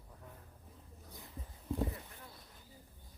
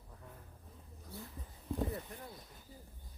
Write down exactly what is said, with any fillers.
아하.